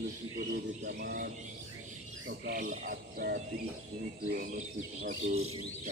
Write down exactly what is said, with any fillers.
লক্ষ্মীপুরের জামাত সকাল আটটা তিরিশ মিনিটে অনুষ্ঠিত হবে।